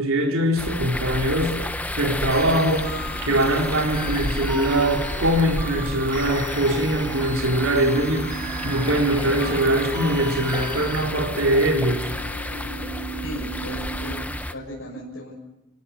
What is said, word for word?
Inclusive yo he visto compañeros del trabajo que van al baño con el celular, comen con el celular, cocinan con el celular, es decir, no pueden notar el celular, es como que el celular fuera una parte de ellos.